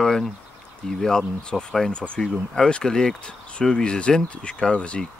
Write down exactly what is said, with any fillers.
Die werden zur freien Verfügung ausgelegt, so wie sie sind. Ich kaufe sie